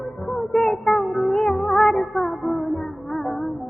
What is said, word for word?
খুঁজে তারে আর পাবো না।